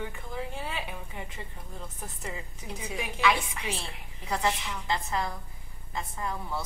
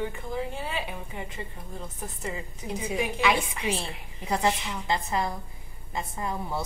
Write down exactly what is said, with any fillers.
food coloring in it, and we're gonna trick her little sister into, into thinking ice cream, ice cream because that's how that's how that's how most